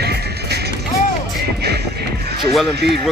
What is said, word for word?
Joel Embiid.